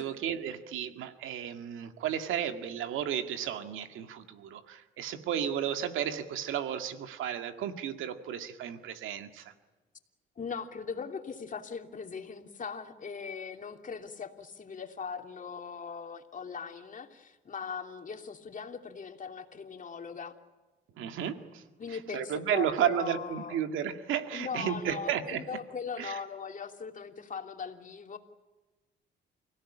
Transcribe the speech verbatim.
Volevo chiederti, ma, ehm, quale sarebbe il lavoro dei tuoi sogni, ecco, in futuro? E se poi volevo sapere se questo lavoro si può fare dal computer oppure si fa in presenza. No, credo proprio che si faccia in presenza e non credo sia possibile farlo online, ma, mhmm, io sto studiando per diventare una criminologa, Mh-mh. quindi Sarebbe penso bello farlo dal proprio computer. no, Ent no, quello quello no, lo voglio assolutamente farlo dal vivo.